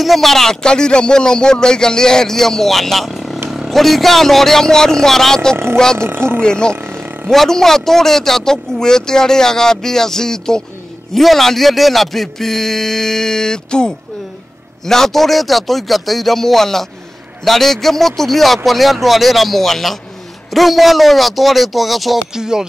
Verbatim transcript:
Mara Kalira Mono Modrake and the Area Moana. Coricano, Moadumara Tokua, the Kurueno, Moaduma Tore, Toku, Area Biasito, Niolandia Dena Pipi two. Natore, Toika Moana, Nare Gemo to me a Conero Moana. Rumano, Tore Togaso.